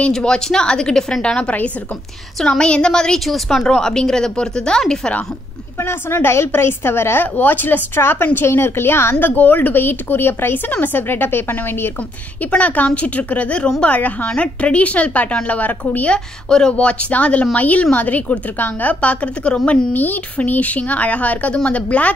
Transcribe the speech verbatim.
Range வாட்ச்னா அதுக்கு டிஃப்ரெண்ட்டான price இருக்கும். ஸோ நம்ம எந்த மாதிரி சூஸ் பண்ணுறோம் அப்படிங்கிறத பொறுத்து தான் டிஃபர் ஆகும். இப்போ நான் சொன்ன டயல் ப்ரைஸ் தவிர வாட்சில் ஸ்ட்ராப் அண்ட் செயின் இருக்கு இல்லையா, அந்த கோல்டு வெயிட்க்குரிய ப்ரைஸை நம்ம செப்பரேட்டாக பே பண்ண வேண்டியிருக்கும். இப்போ நான் காமிச்சிட்டு இருக்கிறது ரொம்ப அழகான ட்ரெடிஷ்னல் பேட்டர்னில் வரக்கூடிய ஒரு வாட்ச் தான். அதில் மயில் மாதிரி கொடுத்துருக்காங்க. பார்க்குறதுக்கு ரொம்ப நீட் ஃபினிஷிங்காக அழகாக இருக்குது. அதுவும் அந்த பிளாக்